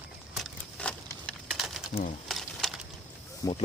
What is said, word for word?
หมด